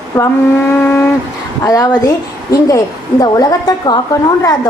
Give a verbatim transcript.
துவம். அதாவது இங்கே இந்த உலகத்தை காக்கணுன்ற அந்த